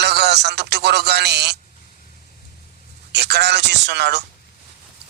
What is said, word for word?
సంతృప్తి కొరకు కానీ ఎక్కడ ఆలోచిస్తున్నాడు?